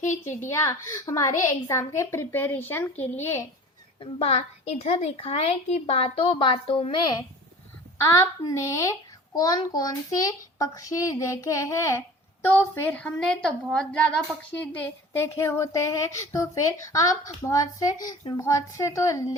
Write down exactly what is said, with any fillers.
थी चिड़िया हमारे एग्ज़ाम के प्रिपरेशन के लिए। इधर लिखा है कि बातों बातों में आपने कौन कौन से पक्षी देखे हैं। तो फिर हमने तो बहुत ज़्यादा पक्षी दे, देखे होते हैं। तो फिर आप बहुत से बहुत से तो